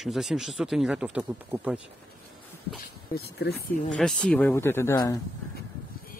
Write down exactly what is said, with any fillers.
За семь тысяч шестьсот я не готов такой покупать. Очень красивая. Красивая вот это, да.